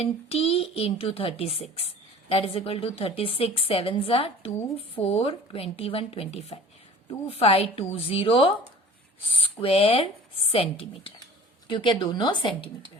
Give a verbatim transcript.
and t into thirty-six. That is equal to thirty-six sevens are two, four, twenty-one, twenty-five. two five two zero square centimeter. क्योंकि दोनों centimetre